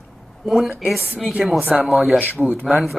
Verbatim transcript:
اون اسمی که مسمایش بود، من